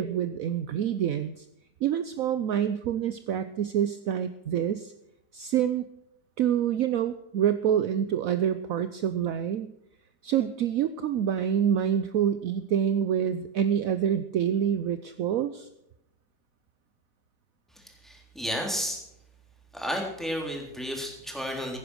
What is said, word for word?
with ingredients. Even small mindfulness practices like this seem to, you know, ripple into other parts of life. So, do you combine mindful eating with any other daily rituals? Yes, I pair with brief journaling